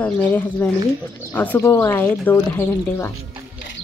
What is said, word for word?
और मेरे हस्बैंड भी, और सुबह वो आए दो ढाई घंटे बाद।